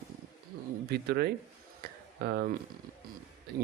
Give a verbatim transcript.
ভিতরেই